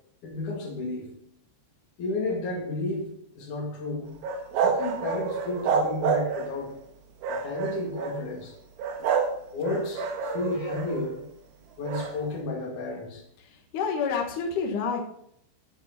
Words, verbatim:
It becomes a belief. Even if that belief is not true, how can parents feel talking back without damaging confidence? Words feel heavier when spoken by the parents. Yeah, you're absolutely right.